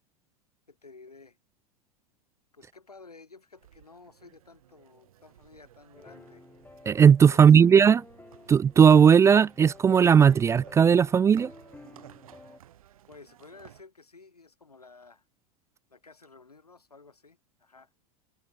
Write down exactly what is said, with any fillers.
¿Qué te diré? Pues qué padre, yo fíjate que no soy de tanto, tan familia tan grande. E- En tu familia, tu, tu abuela es como la matriarca de la familia. Pues se podría decir que sí, y es como la, la que hace reunirnos o algo así. Ajá.